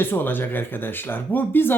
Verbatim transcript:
olacak arkadaşlar. Bu bizzat